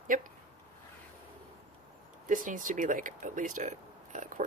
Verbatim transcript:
Yep. This needs to be like at least a, a quarter